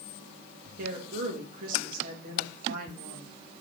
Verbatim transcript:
Their early Christmas had been a fine one.